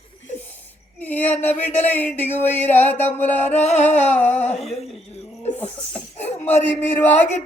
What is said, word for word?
నీ అన్న బిడ్డల ఇంటికి పోయిరా తమ్ములారా మరి మీరు ఆగి